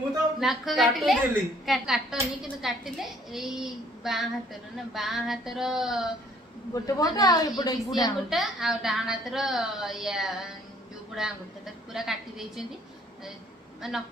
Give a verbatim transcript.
नाक काटिले काटनी कि काटिले बाँ हाथर ना बाँ हाथर गोटे गोटा गोटा आ डाण हाथर या जो बुढ़ा अंगुठा पूरा काटी देइछंती।